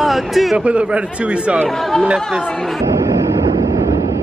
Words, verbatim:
Oh, dude. With a Ratatouille song. Left this.